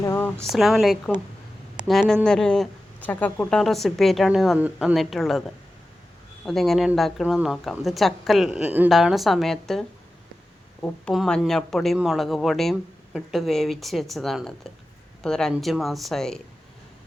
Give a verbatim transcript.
Hello അസ്സലാമു അലൈക്കും. ഞാനിന്നൊരു ചക്കക്കൂട്ടാൻ recipe ആയിട്ടാണ് വന്ന് വന്നിട്ടുള്ളത്. അതെങ്ങനെ ഉണ്ടാക്കണമെന്ന് നോക്കാം. ഇത് ചക്ക ഉണ്ടാകുന്ന സമയത്ത് ഉപ്പും മഞ്ഞൾപ്പൊടിയും മുളക് പൊടിയും ഇട്ട് വേവിച്ച് വെച്ചതാണിത്. ഇപ്പോൾ ഇതൊരു അഞ്ച് മാസമായി.